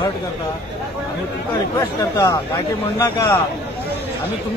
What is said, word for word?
hurt करता आणि तुमका रिक्वेस्ट करता काय की म्हणू नका आम्ही